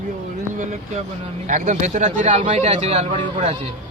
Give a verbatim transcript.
এই অরেঞ্জ বেলা কি বানানি একদম ভেতরে আছে আলমারিটা আছে ওই আলমারির উপর আছে